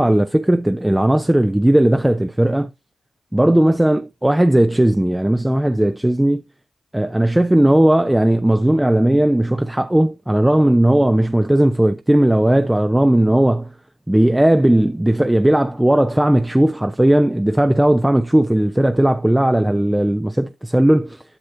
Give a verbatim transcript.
على فكرة العناصر الجديدة اللي دخلت الفرقة. برضو مثلا واحد زي تشيزني، يعني مثلا واحد زي تشيزني، آه، انا شايف ان هو يعني مظلوم اعلاميا، مش واخد حقه، على الرغم ان هو مش ملتزم في كتير من الاوقات، وعلى الرغم ان هو بيقابل دفاع، يعني بيلعب ورا دفاع مكشوف، حرفيا الدفاع بتاعه دفاع مكشوف، الفرقه بتلعب كلها على ال- ال- مسات التسلل.